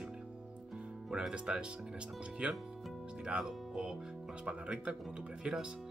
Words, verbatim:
posible. Una vez estés en esta posición, estirado o con la espalda recta, como tú prefieras,